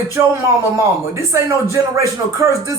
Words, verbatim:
your mama mama. This ain't no generational curse. This